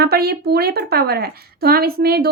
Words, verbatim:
यहाँ पर ये पूरे पर पावर है, तो हम इसमें दो